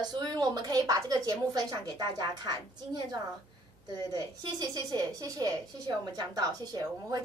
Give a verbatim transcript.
属于我们可以把这个节目分享给大家看。今天这样，对对对，谢谢谢谢谢谢谢谢我们讲导，谢谢，我们会。